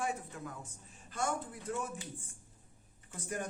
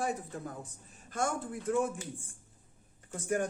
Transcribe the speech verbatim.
side of the mouse. How do we draw these? Because there are